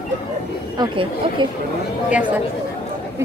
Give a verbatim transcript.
Okay, okay. Yes, sir.